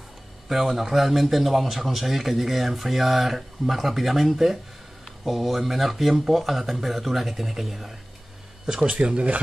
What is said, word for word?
Pero bueno, realmente no vamos a conseguir que llegue a enfriar más rápidamente o en menor tiempo a la temperatura que tiene que llegar. Es cuestión de dejar